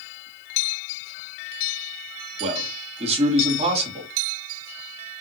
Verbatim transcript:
Well, this route is impossible.